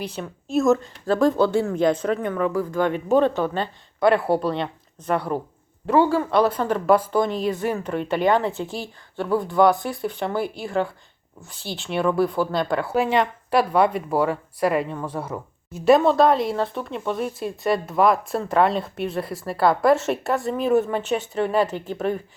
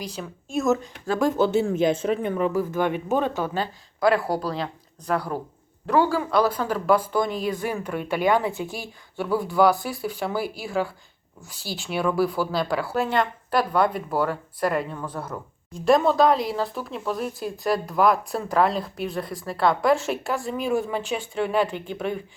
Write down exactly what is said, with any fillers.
вісім ігор, забив один м'яч. В середньому робив два відбори та одне перехоплення за гру. Другим Олександр Бастоні з Інтеру, італіянець, який зробив два асисти в семи іграх в січні, робив одне перехоплення та два відбори в середньому за гру. Йдемо далі, і наступні позиції – це два центральних півзахисника. Перший – Каземіро з Манчестер Юнайтед, який провів